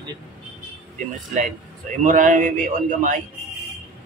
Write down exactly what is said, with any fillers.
Di mo slide. So imo ra i-on gamay.